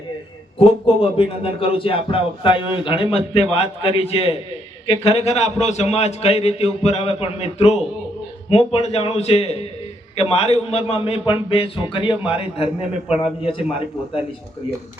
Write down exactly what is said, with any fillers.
ખૂબ ખૂબ અભિનંદન કરું છું. આપણા વક્તાઓએ ઘણી મસ્તે વાત કરી છે કે ખરેખર આપણો સમાજ કઈ રીતે ઉપર આવે. પણ મિત્રો હું પણ જાણું છે કે મારી ઉંમરમાં મેં પણ બે છોકરીઓ મારી ધર્મે મેં ભણાવી છે, મારી પોતાની છોકરીઓ.